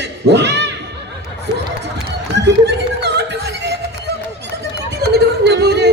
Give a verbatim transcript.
വാ